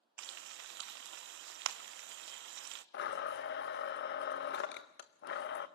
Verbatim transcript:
(no speech)